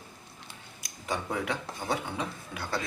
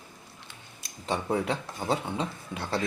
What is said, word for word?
তারপর এটা আবার আমরা ঢাকা